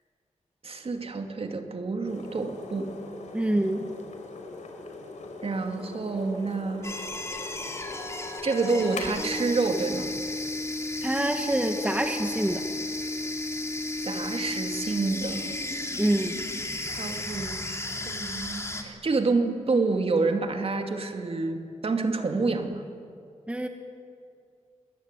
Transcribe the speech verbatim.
四条腿的哺乳动物。嗯。然后那这个动物它吃肉对吗？它是杂食性的。杂食性的。嗯。它可以。这个动动物有人把它就是当成宠物养吗？嗯。